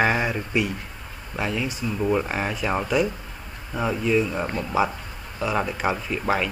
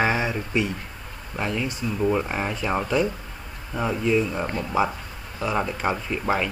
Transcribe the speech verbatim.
a rồi pi và những symbol a chào tới dương ở một bạch là để cao phía bảy